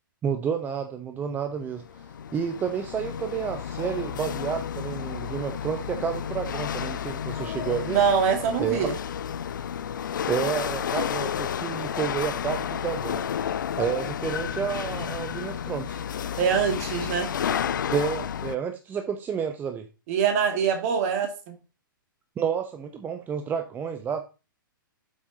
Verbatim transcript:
Mudou nada, mudou nada mesmo. E também saiu também a série baseada também em Game of Thrones, que é a Casa do Dragão também, não sei se você chegou a ver. Não, essa eu não vi. É, é, é o estilo de coisa aí, a Casa do Dragão. É diferente a, a Game of Thrones. É antes, né? É, é antes dos acontecimentos ali. E é, na, e é boa essa? Nossa, muito bom. Tem uns dragões lá.